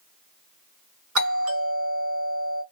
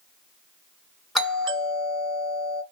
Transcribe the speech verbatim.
(no speech)